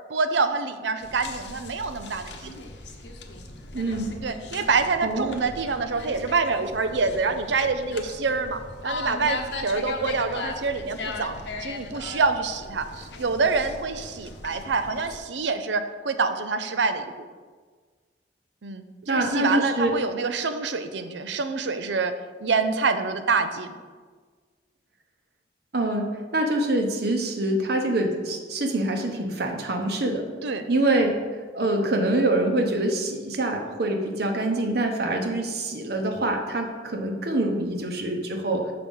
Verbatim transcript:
剥掉，它里面是干净的，它没有那么大的泥土。嗯，对，因为白菜它种在地上的时候，它也是外面有一圈叶子，然后你摘的是那个芯儿嘛，然后你把外皮儿都剥掉之后，它其实里面不脏，其实你不需要去洗它。有的人会洗白菜，好像洗也是会导致它失败的一步。嗯，就是洗完了它会有那个生水进去，生水是腌菜的时候的大忌。嗯，那就是其实它这个事情还是挺反常识的。对，因为呃，可能有人会觉得洗一下会比较干净，但反而就是洗了的话，它可能更容易就是之后